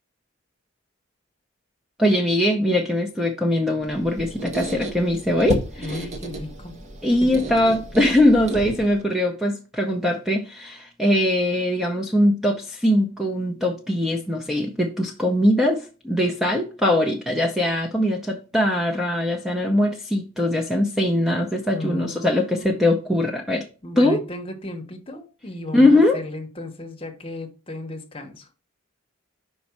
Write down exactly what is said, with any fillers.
Oye, Miguel, mira que me estuve comiendo una hamburguesita casera que me hice hoy Uy, qué rico. y estaba, no sé, y se me ocurrió pues preguntarte, eh, digamos, un top cinco, un top diez, no sé, de tus comidas de sal favorita, ya sea comida chatarra, ya sean almuercitos, ya sean cenas, desayunos, o sea, lo Mm, que se te ocurra. A ver, vale, ¿tú? tengo tiempito y vamos a Ujú. hacerle entonces ya que estoy en descanso.